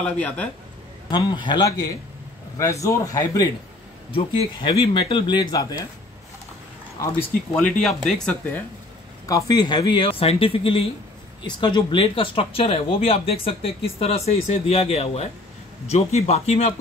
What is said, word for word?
वाला भी आता है। हम हेला के रेजोर हाइब्रिड जो कि एक हैवी मेटल ब्लेड्स आते हैं, अब इसकी क्वालिटी आप देख सकते हैं, काफी हैवी है। साइंटिफिकली इसका जो ब्लेड का स्ट्रक्चर है वो भी आप देख सकते हैं किस तरह से इसे दिया गया हुआ है, जो कि बाकी में आपको